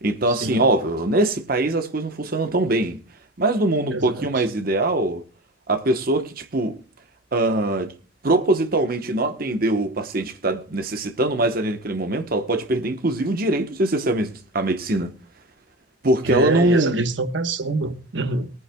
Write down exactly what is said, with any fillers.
Então, assim, Sim, óbvio, nesse país as coisas não funcionam tão bem. Mas no mundo um pouquinho exato. mais ideal, a pessoa que, tipo, ah, propositalmente não atendeu o paciente que está necessitando mais ali naquele momento, ela pode perder, inclusive, o direito de acessar a me- a medicina. Porque ela É, e essa não. questão passando. Uhum.